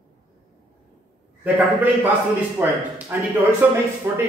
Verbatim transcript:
The cutting plane passes through this point, and it also makes forty